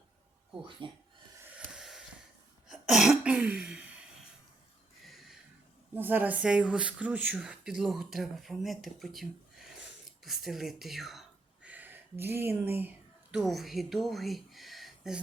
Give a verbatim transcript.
кухня. Ну, зараз я його скручу, підлогу треба помити, потім постелити його. Длинний, довгий, довгий.